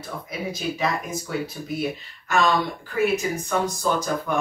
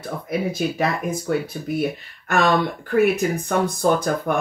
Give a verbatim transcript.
of energy that is going to be um, creating some sort of uh,